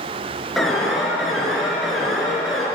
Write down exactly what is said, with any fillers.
(no speech)